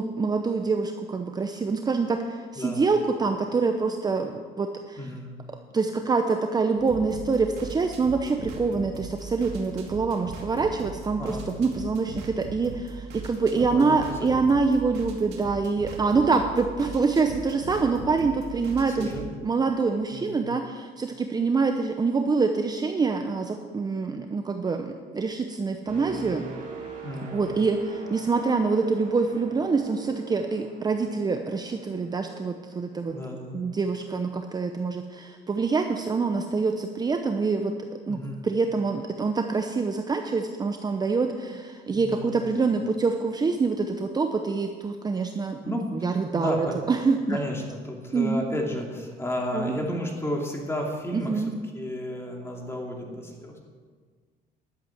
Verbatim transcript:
молодую девушку, как бы красивую, ну, скажем так, сиделку там, которая просто вот, mm-hmm. то есть какая-то такая любовная история встречается, но он вообще прикованный, то есть абсолютно, у него голова может поворачиваться, там а. просто, ну, позвоночник это, и, и как бы, и она, и она его любит, да, и, а, ну да, получается то же самое, но парень тут принимает, он молодой мужчина, да, все-таки принимает, у него было это решение, ну, как бы, решиться на эвтаназию. Вот, и несмотря на вот эту любовь, влюбленность, он все-таки, и родители рассчитывали, да, что вот, вот эта вот да. девушка, ну, как-то это может повлиять, но все равно он остается при этом, и вот ну, mm-hmm. при этом он, это, он так красиво заканчивается, потому что он дает ей какую-то определенную путевку в жизни, вот этот вот опыт, и тут, конечно, ну, я рыдала. Да, конечно, тут, mm-hmm. опять же, mm-hmm. я думаю, что всегда в фильмах mm-hmm. все-таки нас доводят до слез.